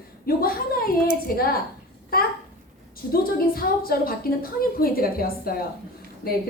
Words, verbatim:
요거 하나에 제가 딱 주도적인 사업자로 바뀌는 터닝 포인트가 되었어요. 네.